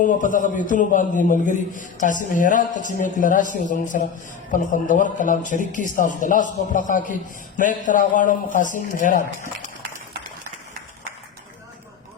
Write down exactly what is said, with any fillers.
Mapadaka bitulubal di Malgari kasi meherat at si may klarasyo sa mga panakandawar kalam charikis taos dalas paprakaki mayat karawanam kasi meherat.